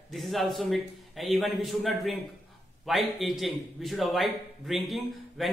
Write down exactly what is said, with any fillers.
This is also myth. Even we should not drink while eating. We should avoid drinking when